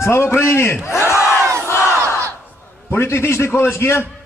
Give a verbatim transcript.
Слава Україні! Політехнічний коледж є?